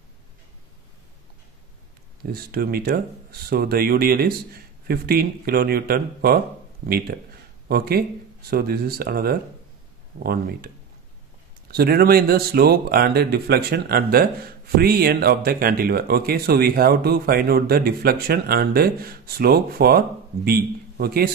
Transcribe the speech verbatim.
This is two meter. So the U D L is fifteen kilonewton per meter. Okay, so this is another one meter. So determine the slope and the deflection at the free end of the cantilever. Okay, so we have to find out the deflection and the slope for B. Okay.